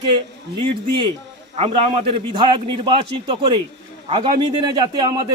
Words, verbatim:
কে lead দিয়ে আমরা আমাদের বিধায়ক নির্বাচিত করে আগামী দিনে যাতে আমাদের